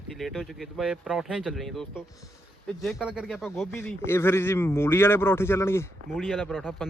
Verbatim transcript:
Late हो चुकी है। तो भाई परौठियां चल रही हैं दोस्तों। ਤੇ ਜੇ ਗੱਲ ਕਰਕੇ ਆਪਾਂ ਗੋਭੀ ਦੀ, ਇਹ ਫਿਰ ਜੀ ਮੂਲੀ ਵਾਲੇ ਪਰੌਠੇ ਚੱਲਣਗੇ। ਮੂਲੀ ਵਾਲਾ ਪਰੌਠਾ